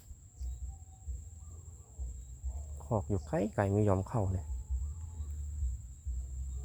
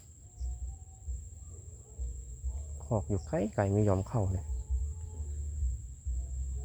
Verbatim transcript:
คอกอยู่ไกลไก่ไม่ยอมเข้าเลย